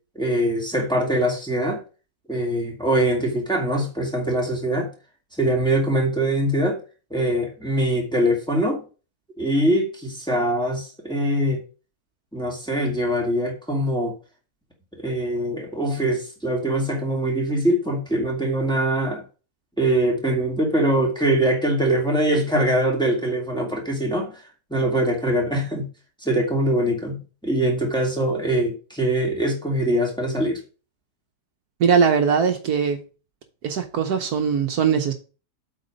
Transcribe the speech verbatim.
eh, ser parte de la sociedad eh, o identificarnos pues, ante la sociedad. Sería mi documento de identidad, eh, mi teléfono y quizás, eh, no sé, llevaría como eh, uf, es, la última está como muy difícil porque no tengo nada eh, pendiente, pero creería que el teléfono y el cargador del teléfono, porque si no, no lo podría cargar. Sería como lo único. Y en tu caso, eh, ¿qué escogerías para salir? Mira, la verdad es que esas cosas son, son necesarias.